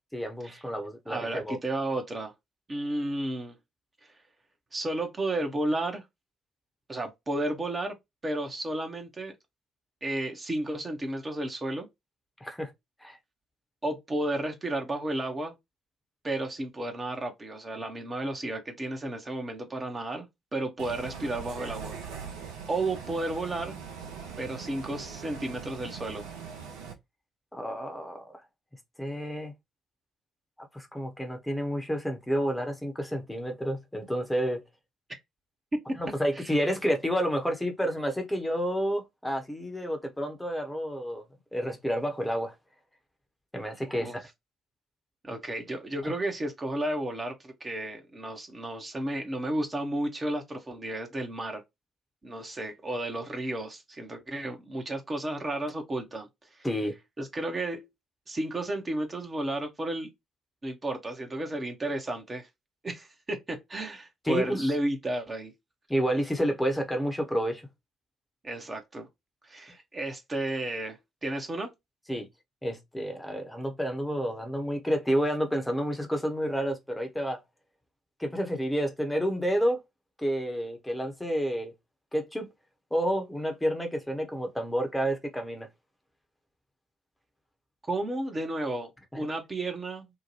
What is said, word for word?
Sí, ambos con la voz, la A voz ver, de aquí Bob. te va otra. Mm, solo poder volar, o sea, poder volar, pero solamente eh, cinco centímetros del suelo, o poder respirar bajo el agua, pero sin poder nadar rápido, o sea, la misma velocidad que tienes en ese momento para nadar, pero poder respirar bajo el agua. O poder volar, pero cinco centímetros del suelo. Oh, este, ah, pues como que no tiene mucho sentido volar a cinco centímetros. Entonces, bueno, pues hay que, si eres creativo, a lo mejor sí, pero se me hace que yo así de bote pronto agarro eh, respirar bajo el agua. Se me hace que esa. Uf, ok, yo, yo creo que sí escojo la de volar porque no, s- no se me, no me gustan mucho las profundidades del mar, no sé, o de los ríos. Siento que muchas cosas raras ocultan. Sí, Entonces creo que cinco centímetros volar por el... No importa, siento que sería interesante sí, poder pues levitar ahí. igual y sí se le puede sacar mucho provecho. Exacto. Este, ¿tienes uno? Sí, este, a ver, ando, pe- ando, ando muy creativo y ando pensando muchas cosas muy raras, pero ahí te va. ¿Qué preferirías? ¿Tener un dedo que, que lance ketchup o una pierna que suene como tambor cada vez que camina? ¿Cómo? De nuevo, una pierna.